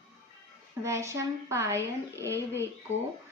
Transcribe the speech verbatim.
Vaishampayana ए वेको